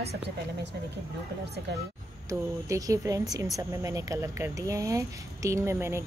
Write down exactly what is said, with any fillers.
सबसे पहले मैं इसमें देखिए ब्लू कलर से कर रही हूँ। तो देखिए फ्रेंड्स, इन सब में मैंने कलर कर दिए हैं। तीन में मैंने